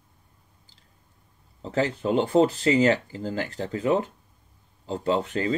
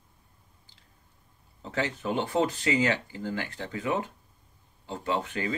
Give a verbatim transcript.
Okay, so I look forward to seeing you in the next episode of both series.